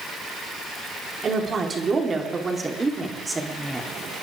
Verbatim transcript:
In reply to your note of Wednesday evening, said Henriette,